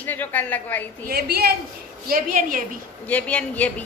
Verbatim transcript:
ने जो कल लगवाई थी, ये भी है, ये भी है, ये भी ये भी है, ये भी